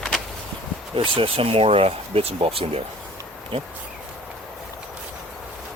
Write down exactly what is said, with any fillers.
there's uh, some more uh, bits and bobs in there. Yeah.